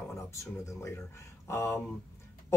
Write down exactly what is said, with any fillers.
one up sooner than later. Um,